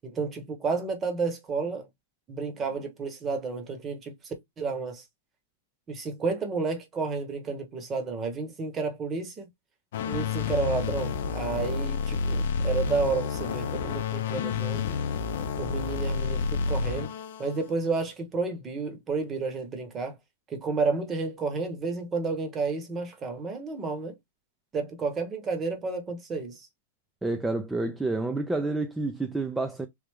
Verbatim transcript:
Então, tipo, quase metade da escola brincava de polícia e ladrão. Então tinha, tipo, sei lá, umas, uns cinquenta moleques correndo brincando de polícia e ladrão. Aí vinte e cinco era polícia e vinte e cinco era ladrão. Aí, tipo, era da hora você ver todo mundo brincando junto, o menino e a menina tudo correndo. Mas depois eu acho que proibiu, proibiram a gente brincar. Porque como era muita gente correndo, de vez em quando alguém caía e se machucava. Mas é normal, né? Dep- Qualquer brincadeira pode acontecer isso. É, cara, o pior que é. É uma brincadeira que, que teve bastante.